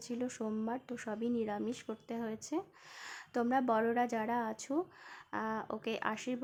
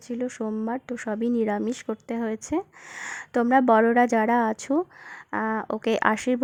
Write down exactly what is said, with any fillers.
ছিল সোমবার, তো সবই নিরামিষ করতে হয়েছে। তোমরা বড়রা যারা আছো ওকে আশীর্বাদ